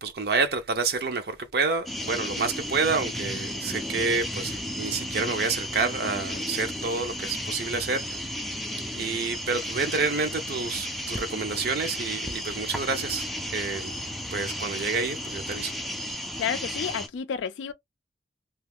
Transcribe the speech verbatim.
pues cuando vaya a tratar de hacer lo mejor que pueda, bueno, lo más que pueda, aunque sé que pues ni siquiera me voy a acercar a hacer todo lo que es posible hacer. Y, pero voy a tener en mente tus, tus recomendaciones y, y pues muchas gracias. Eh, pues cuando llegue ahí, pues yo te aviso. Claro que sí, aquí te recibo.